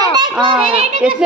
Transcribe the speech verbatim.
ಎಷ್ಟು